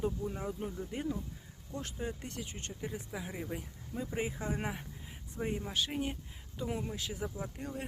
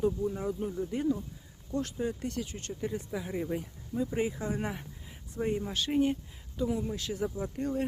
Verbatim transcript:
добу на одну людину коштує тисячу чотириста гривень. Ми приїхали на своїй машині, тому ми ще заплатили